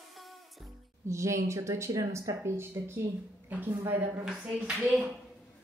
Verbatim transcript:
Gente, eu tô tirando os tapetes daqui, é que não vai dar pra vocês verem,